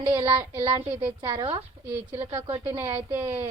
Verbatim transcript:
ఎలా ఎలాంటివి తెచ్చారో. ఈ చిలక కొట్టినవి అయితే